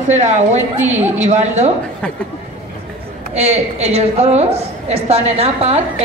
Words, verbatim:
A Wendy y Baldo, eh, ellos dos están en APAD.